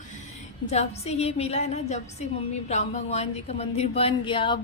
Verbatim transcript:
जब से ये मिला है ना, जब से मम्मी राम भगवान जी का मंदिर बन गया,